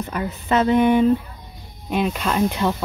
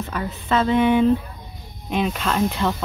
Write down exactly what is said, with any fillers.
Our seven and cottontail